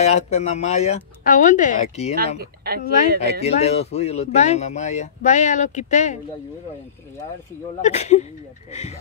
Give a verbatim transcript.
Allá está en la malla. ¿A dónde? Aquí en la aquí, aquí, aquí el dedo suyo lo tiene en la malla. Vaya, lo quité. Yo le ayudo a entregar, a ver si yo la